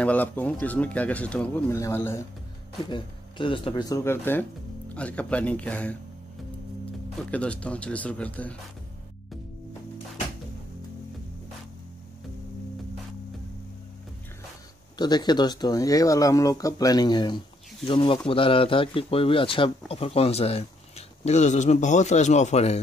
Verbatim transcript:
वाला आपको हूँ कि इसमें क्या क्या सिस्टम आपको मिलने वाला है। ठीक है, चलिए दोस्तों फिर शुरू करते हैं आज का प्लानिंग क्या है। ओके दोस्तों, चलिए शुरू करते हैं। तो देखिए दोस्तों, यही वाला हम लोग का प्लानिंग है जो मैं आपको बता रहा था कि कोई भी अच्छा ऑफर कौन सा है। देखिए दोस्तों, इसमें बहुत सारा इसमें ऑफर है।